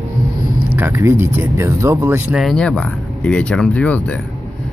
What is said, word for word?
Как видите, безоблачное небо и вечером звезды.